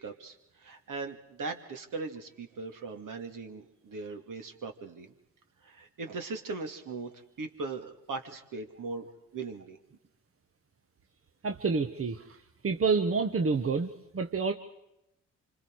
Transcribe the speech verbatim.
hiccups, and that discourages people from managing their waste properly. If the system is smooth, people participate more willingly. Absolutely. People want to do good, but they